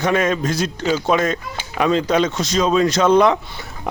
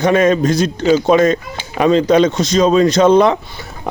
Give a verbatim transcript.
এখানে ভিজিট করে আমি তাহলে খুশি হব ইনশাআল্লাহ।